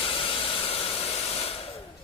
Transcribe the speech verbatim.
(no speech)